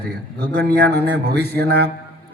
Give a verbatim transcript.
ગગનયાન અને ભવિષ્યના